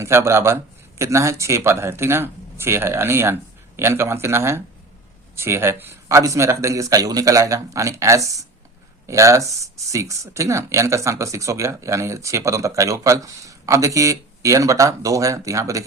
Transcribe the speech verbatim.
संख्या बराबर कितना है, छह पद है, ठीक ना, छह है, यानी एन एन का मान कितना है, छह है। अब इसमें रख देंगे, इसका योग निकल आएगा, यानी एस एस सिक्स, ठीक ना, एन का स्थान पर सिक्स हो गया, यानी छह पदों तक का योगफल। अब देखिए एन बटा दो है, तो यहाँ पे देखिए